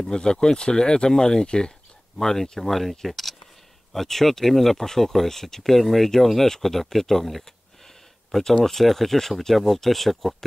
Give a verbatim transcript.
Мы закончили. Это маленький, маленький, маленький отчет именно по шелковице. Теперь мы идем, знаешь, куда? В питомник. Потому что я хочу, чтобы у тебя был тысяча куб.